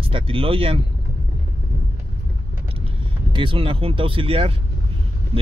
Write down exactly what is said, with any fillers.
Ixtatiloyan, que es una junta auxiliar